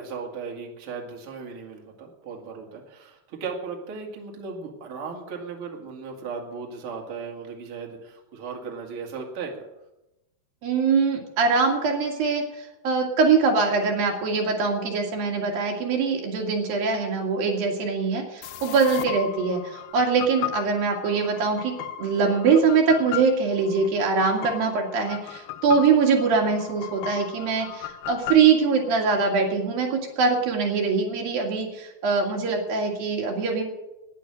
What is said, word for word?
ऐसा होता है कि शायद समय भी नहीं मिल पाता, बहुत बार होता है। तो क्या आपको लगता है कि मतलब आराम करने पर मन में अपराध बोध जैसा आता है, मतलब कि शायद कुछ और करना चाहिए, ऐसा लगता है क्या? उम, आराम करने से अ, कभी-कभार अगर मैं आपको ये बताऊँ कि जैसे मैंने बताया कि मेरी जो दिनचर्या है ना, वो एक जैसी नहीं है, वो बदलती रहती है। और लेकिन अगर मैं आपको ये बताऊँ कि लंबे समय तक मुझे कह लीजिए कि आराम करना पड़ता है, तो भी मुझे बुरा महसूस होता है कि मैं अ, फ्री क्यों इतना ज़्यादा बैठी हूँ, मैं कुछ कर क्यों नहीं रही? मेरी अभी अ, मुझे लगता है कि अभी-अभी